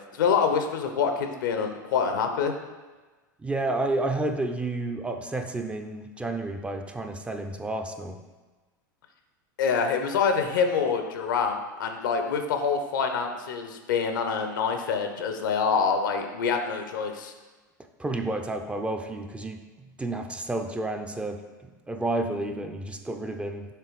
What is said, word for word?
There's been a lot of whispers of Watkins being un quite unhappy. Yeah, I, I heard that you upset him in January by trying to sell him to Arsenal. Yeah, it was either him or Durant, and like with the whole finances being on a knife edge as they are, like we had no choice. Probably worked out quite well for you because you didn't have to sell Durant to a rival even. You just got rid of him